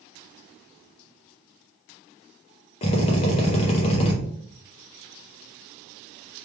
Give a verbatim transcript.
(no speech)